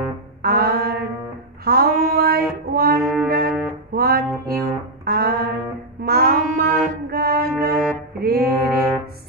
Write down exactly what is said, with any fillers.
are. How I wonder what you are. Mama Gaga Rere